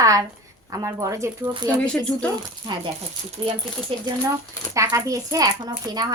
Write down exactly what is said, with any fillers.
আর আমার বড় জেঠুও প্রিয়াঙ্কিতের, হ্যাঁ দেখাচ্ছি, প্রিয়াঙ্কিতের জন্য টাকা দিয়েছে, এখনো কেনা